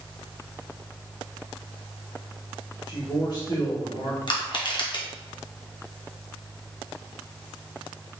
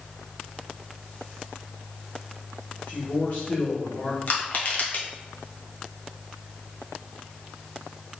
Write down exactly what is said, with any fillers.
She bore still the mark